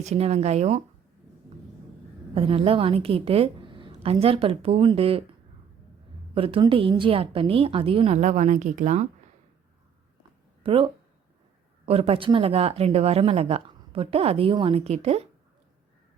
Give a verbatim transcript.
சின்ன வெங்காயம், அதை நல்லா வணக்கிட்டு அஞ்சாறு பல் பூண்டு, ஒரு துண்டு இஞ்சி ஆட் பண்ணி அதையும் நல்லா வணக்கிக்கலாம். அப்புறம் ஒரு பச்சை மிளகாய், ரெண்டு வரமிளகாய் போட்டு அதையும் வணக்கிட்டு